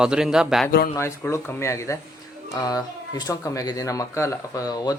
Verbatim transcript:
ಅದರಿಂದ ಬ್ಯಾಕ್ಗ್ರೌಂಡ್ ನಾಯ್ಸ್ಗಳು ಕಮ್ಮಿ ಆಗಿದೆ. ಇಷ್ಟೊಂದು ಕಮ್ಮಿ ಆಗಿದೆ. ನಮ್ಮ ಅಕ್ಕ ಓದ್